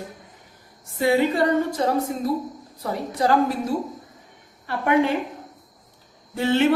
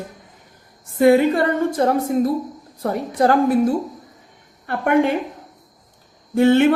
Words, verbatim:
શહેરીકરણનું ચરમ Sindhu sorry ચરમ બિંદુ આપણને દિલ્હીમાં